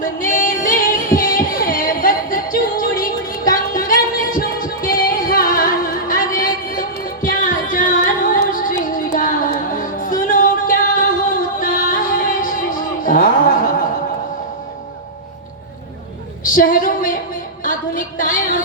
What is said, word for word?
शहरों में आधुनिकताएं